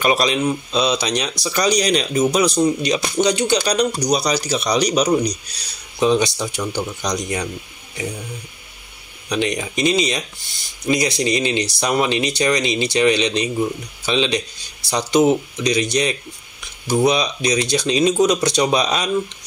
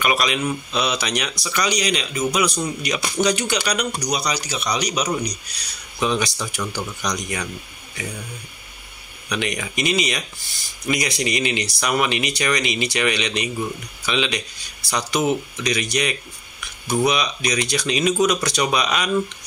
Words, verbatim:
kalau kalian uh, tanya sekali ya diubah langsung di apa, enggak juga, kadang dua kali tiga kali baru nih gue akan kasih tahu contoh ke kalian. eh, mana ya ini nih ya, ini guys, ini ini nih someone, ini cewek nih, ini cewek, lihat nih gue, kalian lihat deh, satu di reject, dua di reject nih, ini gue udah percobaan